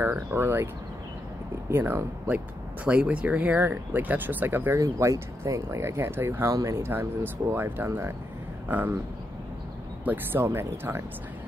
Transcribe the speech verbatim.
or like, you know, like play with your hair. Like that's just like a very white thing. Like I can't tell you how many times in school I've done that. Um, like so many times.